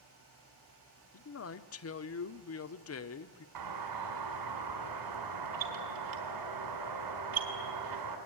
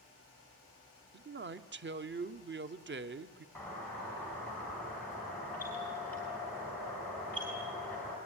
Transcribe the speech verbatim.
Didn't I tell you the other day?